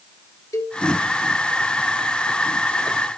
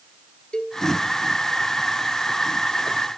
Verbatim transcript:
(no speech)